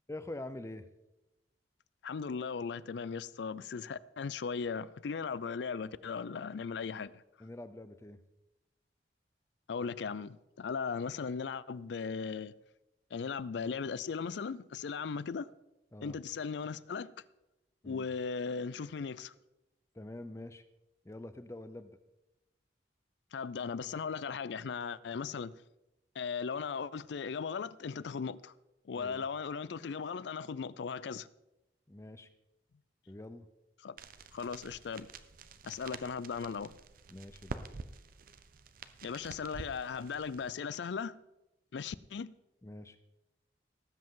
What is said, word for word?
يا اخويا عامل ايه؟ الحمد لله والله تمام يا اسطى، بس زهقان شوية. ما تيجي نلعب لعبة كده ولا نعمل أي حاجة؟ هنلعب لعبة ايه؟ أقول لك يا عم، تعالى مثلا نلعب آه، يعني نلعب لعبة أسئلة، مثلا أسئلة عامة كده. أنت اه. تسألني وأنا أسألك، مم. ونشوف مين يكسب. تمام ماشي. يلا تبدأ ولا أبدأ؟ هبدأ أنا، بس أنا هقول لك على حاجة. إحنا آه، مثلا آه، لو أنا قلت إجابة غلط أنت تاخد نقطة، ايوه ولو لو أنت قلت إجابة غلط أنا آخد نقطة، وهكذا. ماشي. طب يلا. خ- خلاص قشطة، يلا. أسألك أنا، هبدأ أنا الأول. ماشي ابدأ. يا باشا أسألك، هبدأ لك بأسئلة سهلة. ماشي. ماشي.